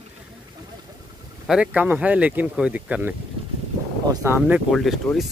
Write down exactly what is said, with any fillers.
अरे कम है लेकिन कोई दिक्कत नहीं। और सामने कोल्ड स्टोरेज